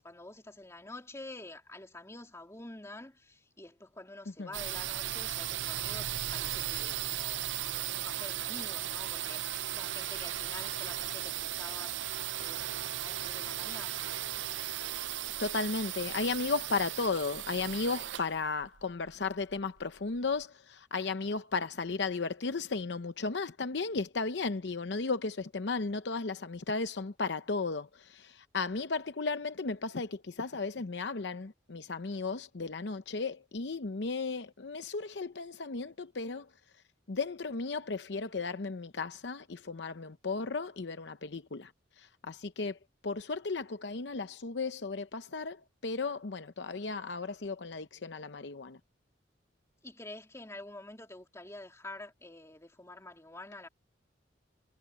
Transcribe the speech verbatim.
cuando vos estás en la noche, a los amigos abundan, y después cuando uno se va de la noche, ya esos amigos parece que nunca fueron amigos, ¿no? Porque la gente que al final solamente te escuchaba eh, a las tres de la mañana. Totalmente. Hay amigos para todo. Hay amigos para conversar de temas profundos. Hay amigos para salir a divertirse y no mucho más también. Y está bien, digo. No digo que eso esté mal. No todas las amistades son para todo. A mí particularmente me pasa de que quizás a veces me hablan mis amigos de la noche y me, me surge el pensamiento, pero dentro mío prefiero quedarme en mi casa y fumarme un porro y ver una película. Así que por suerte la cocaína la sube sobrepasar, pero bueno, todavía ahora sigo con la adicción a la marihuana. ¿Y crees que en algún momento te gustaría dejar eh, de fumar marihuana?